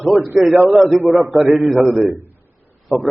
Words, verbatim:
ਸੋਚ ਕੇ ਜਾਊਗਾ ਅਸੀਂ ਬੁਰਾ ਕਰ ਹੀ ਨਹੀਂ ਸਕਦੇ।